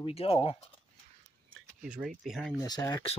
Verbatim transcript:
we go. He's right behind this axle.